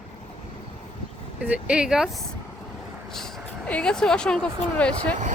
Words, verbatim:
এই যে এই গাছ, এই গাছে অসংখ্য ফুল রয়েছে।